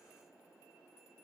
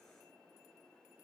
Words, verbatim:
(no speech)